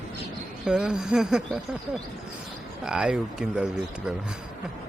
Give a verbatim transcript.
Ai, o que ainda vê,